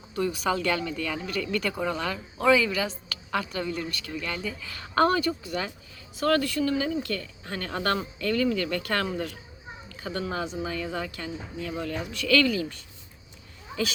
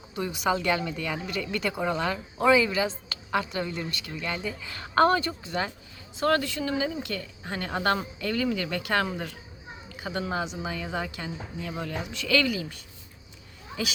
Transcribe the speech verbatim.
duygusal gelmedi yani. Bir, bir tek oralar. Orayı biraz arttırabilirmiş gibi geldi. Ama çok güzel. Sonra düşündüm, dedim ki hani adam evli midir, bekar mıdır? Kadının ağzından yazarken niye böyle yazmış? Evliymiş.